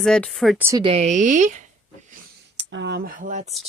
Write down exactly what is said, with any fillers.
That's it for today. Um, let's